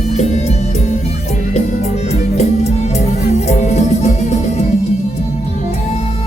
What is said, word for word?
(no speech)